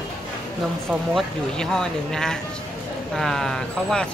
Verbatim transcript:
นมโฟร์โมสอยู่ยี่ห้อหนึ่งนะฮะเขาว่า